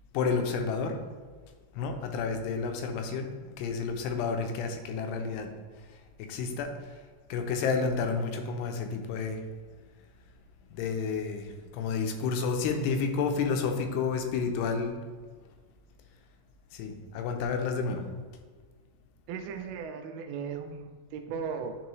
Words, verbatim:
por el observador, ¿no? A través de la observación, que es el observador el que hace que la realidad exista. Creo que se adelantaron mucho como ese tipo de, de, como de discurso científico, filosófico, espiritual. Sí, aguanta verlas de nuevo. Sí, sí, sí, es un tipo